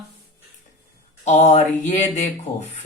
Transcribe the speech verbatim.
और ये देखो